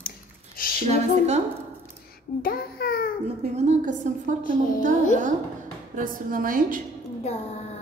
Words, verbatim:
Și le amestecăm? Da! Nu, păi mâna, că sunt foarte murdare. Răsturnăm aici? Da.